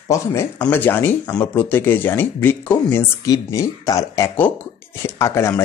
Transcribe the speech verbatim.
প্রথমে আমরা জানি আমরা প্রত্যেকেই জানি বৃক্ক মিন্স কিডনি, তার একক আকারে আমরা